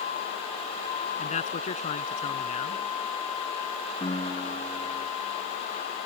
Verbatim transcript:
And that's what you're trying to tell me now?